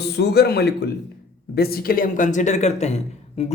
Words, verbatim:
sugar molecule basically हम consider करते हैं